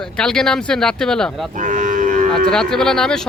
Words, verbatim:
কালকে নামছেন রাত্রেবেলা? আচ্ছা, রাত্রেবেলা নামে